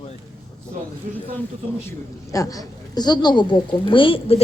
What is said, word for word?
Так. З одного боку, ми